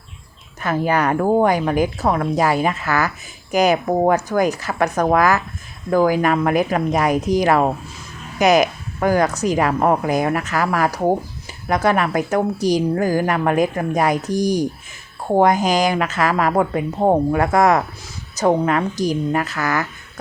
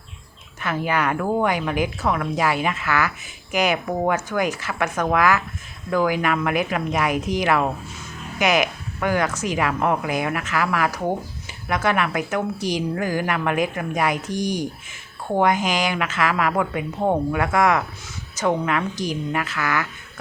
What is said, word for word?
ทางยาด้วยเมล็ดของลำไยนะคะแก้ปวดช่วยขับปัสสาวะโดยนำเมล็ดลำไยที่เราแกะเปลือกสีดำออกแล้วนะคะมาทุบแล้วก็นำไปต้มกินหรือนำเมล็ดลำไยที่คั่วแห้งนะคะมาบดเป็นผงแล้วก็ชงน้ำกินนะคะ